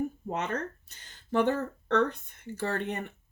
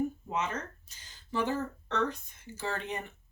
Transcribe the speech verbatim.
water. Mother Earth, guardian